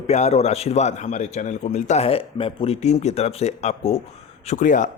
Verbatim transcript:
प्यार और आशीर्वाद हमारे चैनल को मिलता है। मैं पूरी टीम की तरफ से आपको शुक्रिया